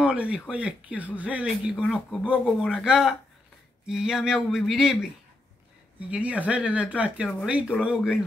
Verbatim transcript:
No, le dijo, oye, es que sucede que conozco poco por acá y ya me hago pipiripi. Y quería hacerle detrás este arbolito, luego que